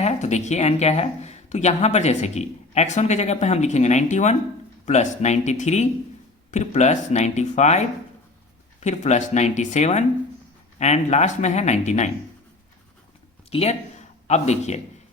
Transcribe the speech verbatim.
है, तो देखिए एन क्या है, तो यहाँ पर जैसे कि एक्स वन की जगह पे हम लिखेंगे ninety one plus ninety three, फिर प्लस नाइन्टी फाइव, फिर plus ninety seven and last में है नाइन्टी नाइन। क्लियर। अब देखिए